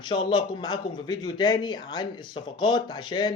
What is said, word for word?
ان شاء الله اكون معاكم في فيديو تاني عن الصفقات عشان